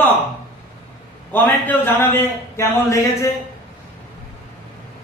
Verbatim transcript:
কমেন্টেও জানাবে কেমন লেগেছে।